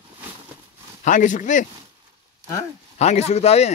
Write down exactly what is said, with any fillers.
Hangi sükti? Ha? Hangi sükti abi?